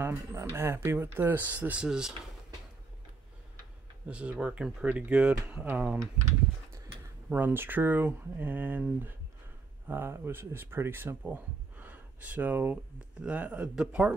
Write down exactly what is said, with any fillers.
I'm, I'm happy with this. This is this is working pretty good. Um, runs true, and uh, it was is pretty simple. So that the part